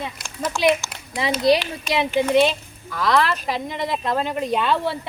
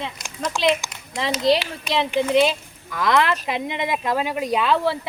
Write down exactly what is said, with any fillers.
ಮಕ್ಕಳೇ, ನನಗೇನು ಮುಖ್ಯ ಅಂತಂದರೆ ಆ ಕನ್ನಡದ ಕವನಗಳು ಯಾವುವು ಅಂತ